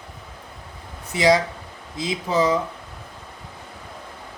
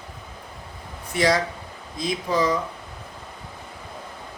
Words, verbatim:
C R E for